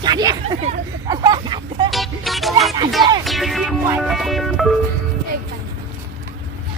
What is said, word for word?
કાઢે